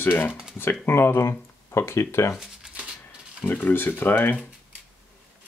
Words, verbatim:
Diese Insektennadeln, Pakete in der Größe drei,